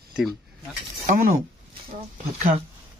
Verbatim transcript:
Tim. Kamu no? Wat ka?